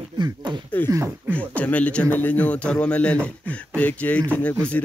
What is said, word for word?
Jamel Jamel no taro melele. Peke itine